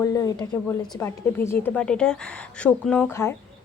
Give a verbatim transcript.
বললেও এটাকে বলেছে বাটিতে ভিজিয়ে দিতে, বাট এটা শুকনোও খায়।